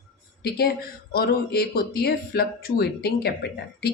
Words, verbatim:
ठीक है, और एक होती है फ्लक्चुएटिंग कैपिटल। ठीक